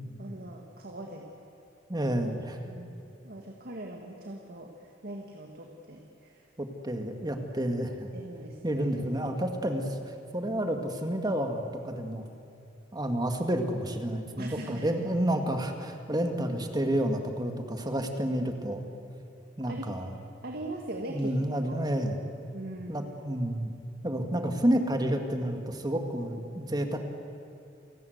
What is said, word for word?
あんな川で。ええあ、じゃあ彼らもちゃんと免許を取って取ってやっているんですね。いるんですね。あ、確かにそ、それあると隅田川とかでも、あの、遊べるかもしれないですね。どっかレン、なんか、レンタルしているようなところとか探してみると、なあり、んか、ありますよね、きっうん、あと。の、ええな、うん。うん。でもなんか船借りるってなるとすごく贅沢